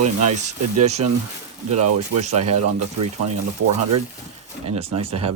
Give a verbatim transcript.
Really nice addition that I always wished I had on the three twenty and the four hundred, and it's nice to have